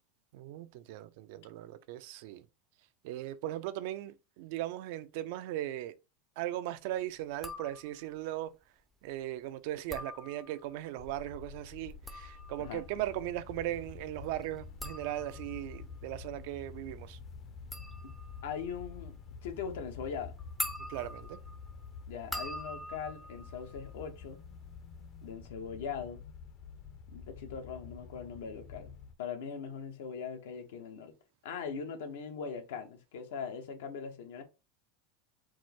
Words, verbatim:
Mm, te entiendo, te entiendo, la verdad que sí. Eh, por ejemplo, también, digamos, en temas de algo más tradicional, por así decirlo, eh, como tú decías, la comida que comes en los barrios o cosas así, como que, Ajá. ¿qué me recomiendas comer en, en los barrios en general, así, de la zona que vivimos? Hay un... ¿Sí te gusta la encebollada? Claramente. Ya, hay un local en Sauces ocho de encebollado, un tachito rojo, no me acuerdo el nombre del local. Para mí es el mejor encebollado que hay aquí en el norte. Ah, y uno también en Guayacán, es que esa, esa en cambio la señora